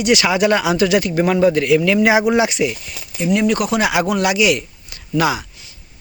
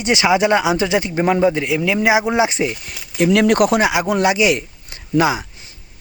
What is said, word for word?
এই যে শাহজালাল আন্তর্জাতিক বিমানবন্দরে এমনি এমনি আগুন লাগছে, এমনি এমনি কখনো আগুন লাগে না।